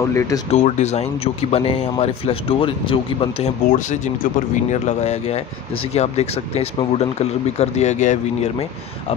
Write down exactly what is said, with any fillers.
और latest door design जो कि बने हैं हमारे फ्लश डोर, जो कि बनते हैं बोर्ड से, जिनके ऊपर वीनियर लगाया गया है। जैसे कि आप देख सकते हैं इसमें वुडन कलर भी कर दिया गया है वीनियर में। अब